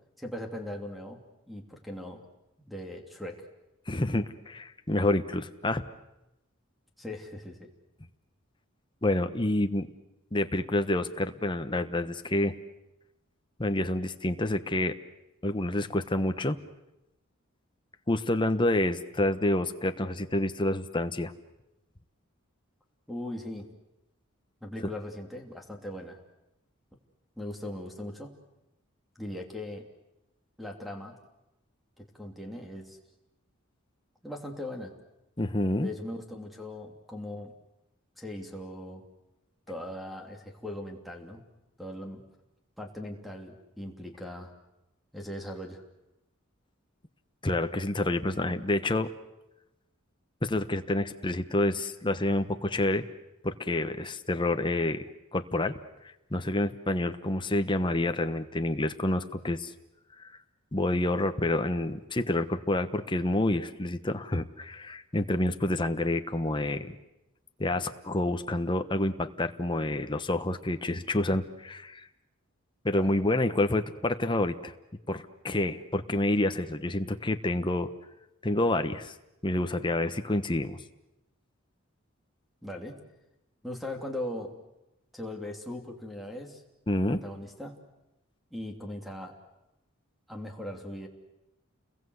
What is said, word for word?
Siempre se aprende algo nuevo y, ¿por qué no? De Shrek. Mejor incluso. Ah, Sí, sí, sí, sí. bueno, y de películas de Oscar, bueno, la verdad es que hoy en día son distintas, sé que a algunos les cuesta mucho. Justo hablando de estas de Oscar, no sé si te has visto La Sustancia. Uy, sí. Una película reciente, bastante buena. Me gustó, me gustó mucho. Diría que la trama que contiene es bastante buena. De Ujú. hecho, me gustó mucho cómo se hizo todo ese juego mental, ¿no? Toda la parte mental implica ese desarrollo. Claro que es el desarrollo de personaje. De hecho, pues lo que es tan explícito es, lo hace un poco chévere porque es terror eh, corporal. No sé en español cómo se llamaría realmente. En inglés conozco que es body horror, pero en, sí, terror corporal porque es muy explícito en términos pues de sangre, como de, de asco, buscando algo impactar, como de los ojos que ch- se chuzan. Pero muy buena. ¿Y cuál fue tu parte favorita? ¿Y por qué? ¿Por qué me dirías eso? Yo siento que tengo, tengo varias. Me gustaría ver si coincidimos. ¿Vale? Me gusta ver cuando se vuelve Sue por primera vez, la Ujú. protagonista, y comienza a mejorar su vida.